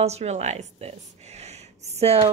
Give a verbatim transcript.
else realize this. So